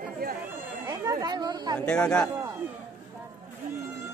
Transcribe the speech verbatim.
అంతే కాక